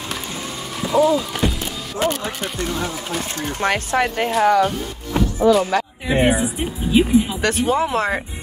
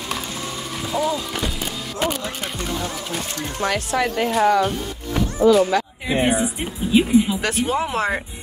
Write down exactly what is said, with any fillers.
Oh. Oh. Like that they don't have a place for you. My side, they have a little mess. There. This Walmart